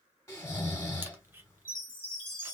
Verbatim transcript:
(no speech)